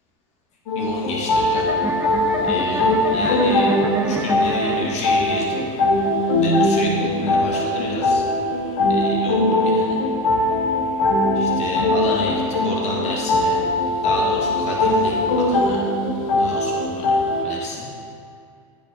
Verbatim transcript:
يوم geçtiğimde eee, yani üç günde yeni bir şehre geçtim. Ben de sürekli gitmeye başladı biraz. Eee yoruldum yani. İşte Adana'ya gittik, oradan Mersin'e. Daha doğrusu Kadirli, Adana, daha sonra Mersin.